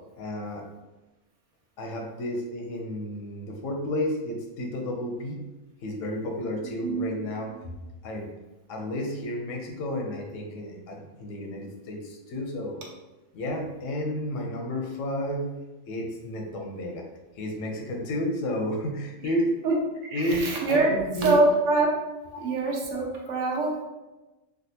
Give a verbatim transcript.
Uh, I have this in the fourth place. It's Tito Double B. He's very popular too right now. I At least here in Mexico, and I think in, at- in the United States too. So yeah, and my number five is Neton Vega. He's Mexican too, so he is. You're so proud. You're so proud.